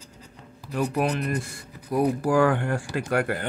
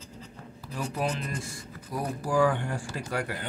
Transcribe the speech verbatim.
No bones, gold bar has to stick like an